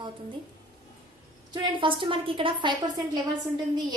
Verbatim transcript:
అవుతుంది. చూడండి ఫస్ట్ మనకి ఇక్కడ ఫైవ్ పర్సెంట్ లెవెల్స్ ఉంటుంది.